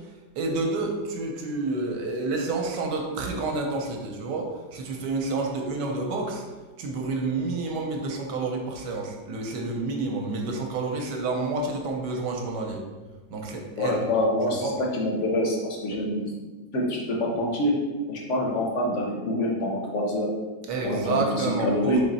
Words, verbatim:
Et de deux, tu, tu, les séances sont de très grande intensité, tu vois. Si tu fais une séance de une heure de boxe, tu brûles minimum mille deux cents calories par séance. C'est le minimum. mille deux cents calories, c'est la moitié de ton besoin journalier. Donc c'est ouais, bah, moi, c'est ça qui m'intéresse parce que je ne peux pas te mentir. Je parle en train d'aller courir pendant trois heures. Exactement.